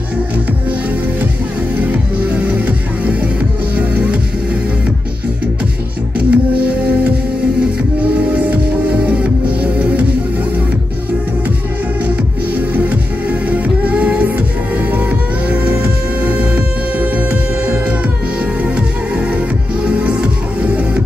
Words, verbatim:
(no speech)